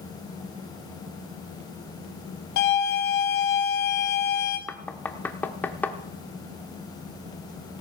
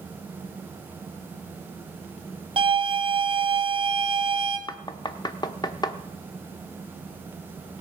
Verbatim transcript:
(no speech)